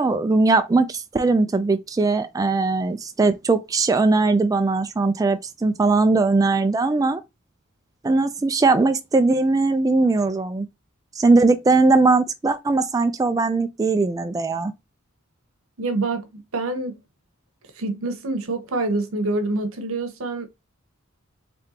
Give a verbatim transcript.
Yapmak isterim tabii ki. Ee, işte çok kişi önerdi bana. Şu an terapistim falan da önerdi ama ben nasıl bir şey yapmak istediğimi bilmiyorum. Senin dediklerin de mantıklı ama sanki o benlik değil yine de ya. Ya bak ben fitness'ın çok faydasını gördüm. Hatırlıyorsan